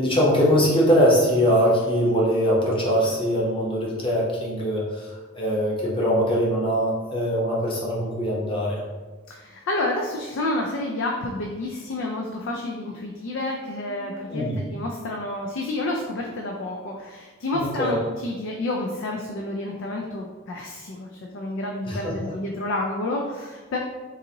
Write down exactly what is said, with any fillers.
Diciamo, che consiglio daresti a chi vuole approcciarsi al mondo del trekking, ehm, che però magari non ha, ehm, una persona con cui andare? Allora, adesso ci sono una serie di app bellissime, molto facili ed intuitive che praticamente Mh. ti mostrano sì, sì, io le ho scoperte da poco. Ti mostrano Okay. ti ti io ho un senso dell'orientamento pessimo, cioè sono in grado di perdermi dietro l'angolo, pe